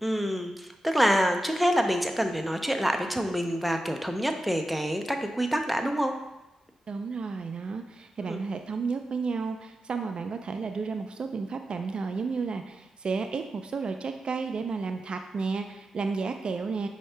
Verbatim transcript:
Ừm, tức là trước hết là mình sẽ cần phải nói chuyện lại với chồng mình và, kiểu, thống nhất về cái các cái quy tắc đã, đúng không? Đúng rồi, đó, thì bạn Ừm. có thể thống nhất với nhau, xong rồi bạn có thể là đưa ra một số biện pháp tạm thời, giống như là sẽ ép một số loại trái cây để mà làm thạch nè, làm giả kẹo nè.